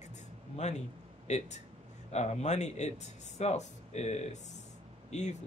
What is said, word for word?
money. It, uh, money itself is evil.